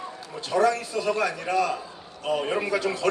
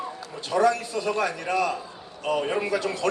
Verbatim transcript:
뭐 저랑 있어서가 아니라 어, 여러분과 좀 거리